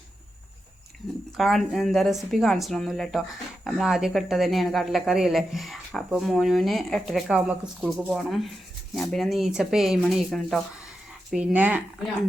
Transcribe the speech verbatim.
കാ എന്താ റെസിപ്പി കാണിച്ചണമെന്നില്ല കേട്ടോ. നമ്മൾ ആദ്യമൊക്കെ ഇട്ടത് തന്നെയാണ് കടലക്കറിയല്ലേ. അപ്പോൾ മോനുവിന് എട്ടരയൊക്കെ ആകുമ്പോൾ സ്കൂൾക്ക് പോകണം. ഞാൻ പിന്നെ നീച്ചപ്പോൾ ഏഴ് മണി കഴിക്കണം കേട്ടോ. പിന്നെ